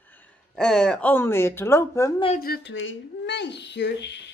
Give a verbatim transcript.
uh, om weer te lopen met de twee meisjes.